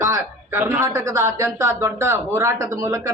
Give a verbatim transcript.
ಕರ್ನಾಟಕದಾದ್ಯಂತ ದೊಡ್ಡ ಹೋರಾಟದ ಮೂಲಕ